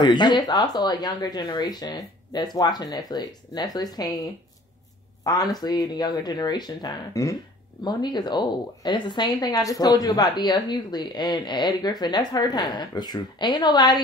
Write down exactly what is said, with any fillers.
But you, it's also a younger generation that's watching Netflix. Netflix came, honestly, in the younger generation time. Mm-hmm. Monique is old. And it's the same thing I just told you about D L Hughley and Eddie Griffin. That's her time. Yeah, that's true. Ain't nobody